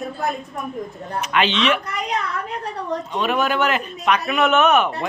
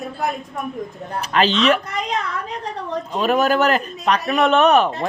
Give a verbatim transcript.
రూపాయలు ఇచ్చి పంపించవచ్చు కదా. అయ్యో ఒరే ఒరే ఒరే పక్కనలో